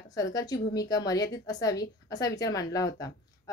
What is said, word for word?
सरकारची भूमिका मर्यादित असावी असा विचार मांडला होता।